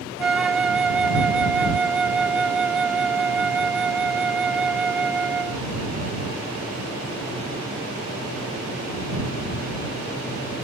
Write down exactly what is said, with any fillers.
(no speech)